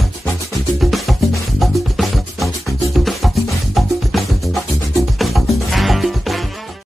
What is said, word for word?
(no speech)